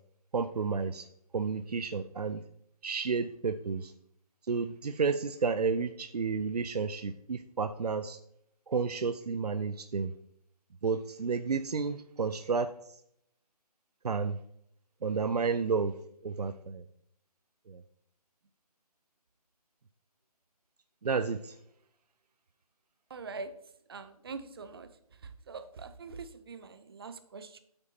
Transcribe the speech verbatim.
compromise, communication and shared purpose. So differences can enrich a relationship if partners consciously manage them, but neglecting construct can undermine love over time. Yeah, that's it. All right. Um, thank you so much. So I think this would be my last question.